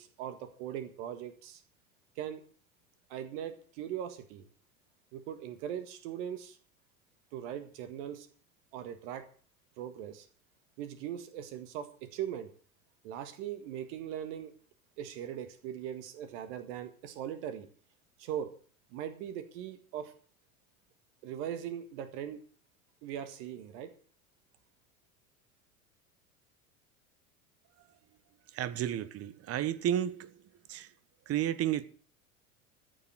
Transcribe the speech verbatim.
or the coding projects can ignite curiosity. We could encourage students to write journals or a track progress, which gives a sense of achievement. Lastly, making learning a shared experience rather than a solitary chore might be the key of revising the trend we are seeing, right? Absolutely. I think creating a